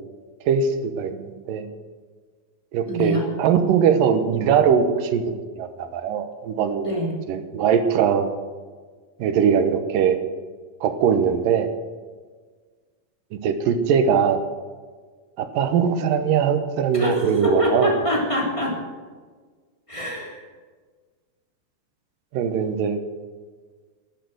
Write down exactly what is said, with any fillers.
케이스가 있는데 이렇게 네. 한국에서 일하러 오신 분이었나 봐요. 한번 네. 이제 와이프랑 애들이랑 이렇게 걷고 있는데 이제 둘째가 아빠 한국 사람이야 한국 사람이야 그러는 거예요. 그런데 이제